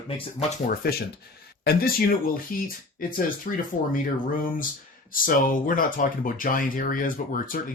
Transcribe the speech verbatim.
It makes it much more efficient. And this unit will heat, it says three to four meter rooms. So we're not talking about giant areas, but we're certainly